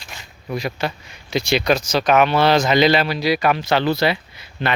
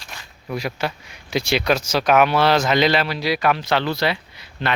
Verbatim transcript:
बघू शकता ते चेकरचं काम झालेलं आहे, म्हणजे काम चालूच आहे.